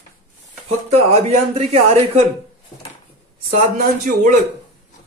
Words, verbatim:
फक्त अभियांत्रिकी आरेखन साधनांची ओळख